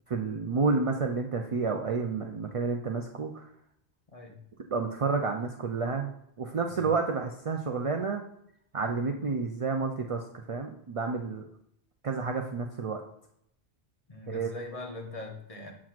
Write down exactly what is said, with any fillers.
في المول مثلا اللي انت فيه او اي م- مكان اللي انت ماسكه، ايوه. تبقى بتتفرج على الناس كلها وفي نفس الوقت بحسها شغلانة علمتني ازاي مالتي تاسك، فاهم، بعمل كذا حاجة في نفس الوقت. مم، إيه، ازاي بقى اللي انت بت...